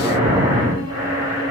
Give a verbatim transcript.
(no speech)